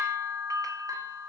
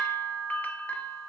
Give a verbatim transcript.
(no speech)